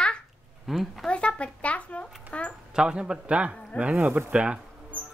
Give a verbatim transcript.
Hmm? Bisa pedas, Mo. Sausnya pedas, biasanya nggak pedas.